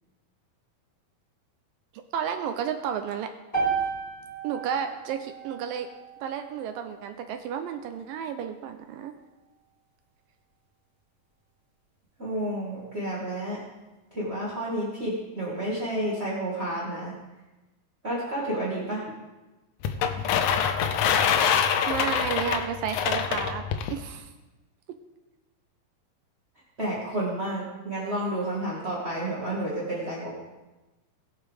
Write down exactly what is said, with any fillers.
ตอนแรกหนูก็จะตอบแบบนั้นแหละหนูก็จะคิดหนูก็เลยตอนแรกหนูจะตอบอย่างนั้นแต่ก็คิดว่ามันจะง่ายไปหรือเปล่านะโอ้เกือบแล้วถือว่าข้อนี้ผิดหนูไม่ใช่ไซโคพาธนะก็ก็ถือว่าดีปะไม่อยากไปไซโคพาธแปลกคนมากงั้นลองดูคำถามต่อไปเผื่อว่าหนูจะเป็นไซโค